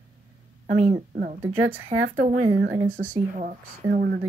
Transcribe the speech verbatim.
I mean, no, the Jets have to win against the Seahawks in order to